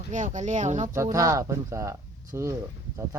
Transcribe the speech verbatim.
แล้วก็แล้วเนาะปู่เนาะศรัทธาเพิ่นก็ซื้อศรัทธา